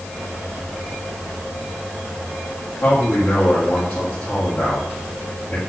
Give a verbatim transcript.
Probably know what I want to talk to Tom about.